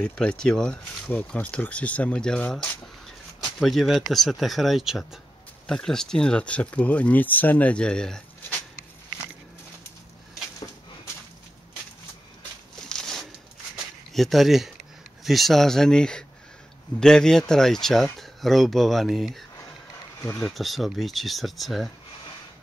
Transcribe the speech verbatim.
Pletivo, takovou konstrukci jsem udělal. A podívejte se těch rajčat. Takhle s tím zatřepu, nic se neděje. Je tady vysázených devět rajčat, roubovaných. Podle to jsou býčí srdce.